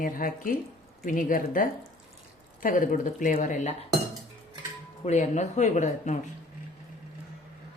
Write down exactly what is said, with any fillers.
ನೀರು ಹಾಕಿ ವಿನಿಗರ್ದ ತೆಗೆದು ಬಿಡೋದು ಫ್ಲೇವರ್ ಎಲ್ಲ ಹುಳಿ ಅನ್ನೋದು ಹೋಗ್ಬಿಡೋದು ನೋಡ್ರಿ.